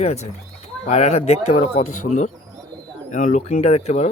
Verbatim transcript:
ঠিক আছে। পায়রাটা দেখতে পারো কত সুন্দর এবং লুকিংটা দেখতে পারো।